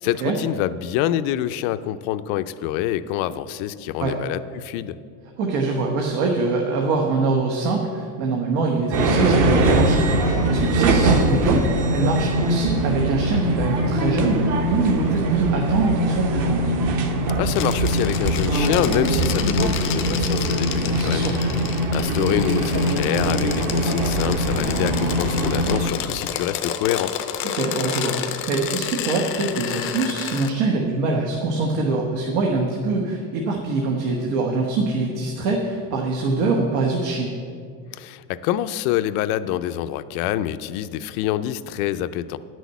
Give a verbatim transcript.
Cette routine va OK. bien aider le chien à comprendre quand explorer et quand avancer, ce qui rend les Ouais. balades plus fluides. OK, je vois. Ouais, c'est vrai qu'avoir un ordre simple, bah, normalement, il est aussi assez compréhensible. Est-ce que tu sais si cette méthode, elle marche aussi avec un chien qui va être très jeune ou qui vaut peut-être mieux attendre qu'il soit plus grand? Ah, ça marche aussi avec un jeune chien, même si ça demande plus de patience au début, C'est vraiment. sûr. Instaurer une routine claire avec des consignes simples, ça va l'aider à comprendre ce qu'on attend, surtout si tu restes cohérent. OK, ouais, je vois. Mais est-ce que tu aurais peut-être des astuces si mon chien il a du mal à se concentrer dehors? Parce que moi, il est un petit peu éparpillé quand il était dehors. J'ai l'impression qu'il est distrait par les odeurs ou par les autres chiens. Elle commence euh, les balades dans des endroits calmes et utilise des friandises très appétants.